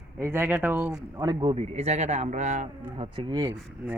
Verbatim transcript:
এই জায়গাটাও অনেক গভীর। এই জায়গাটা আমরা হচ্ছে গিয়ে